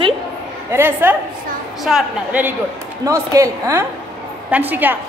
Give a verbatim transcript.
Eraser? Sharpener. Very good. No scale. Huh? Tanshika.